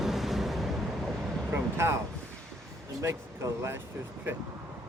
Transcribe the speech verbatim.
from Taos, New Mexico last year's trip.